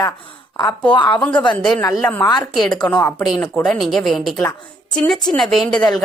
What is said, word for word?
அப்போ அவங்க வந்து நல்ல மார்க் எடுக்கணும் அப்படின்னு கூட நீங்க வேண்டிக்கலாம். சின்ன சின்ன வேண்டுதல்கள்